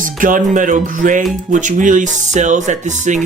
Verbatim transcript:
gunmetal gray, which really sells that this thing